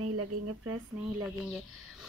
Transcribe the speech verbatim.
नहीं लगेंगे, फ्रेश नहीं लगेंगे।